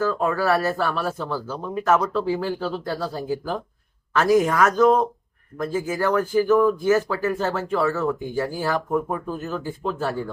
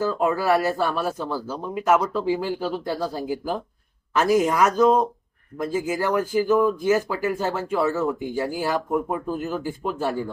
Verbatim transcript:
तर ऑर्डर आल्याचं आम्हाला समजलं. मग मी ताबडतोब ईमेल करून त्यांना सांगितलं. आणि ह्या जो म्हणजे गेल्या वर्षी जो जी एस पटेल साहेबांची ऑर्डर होती, ज्यांनी ह्या four four to zero dispose झालेलं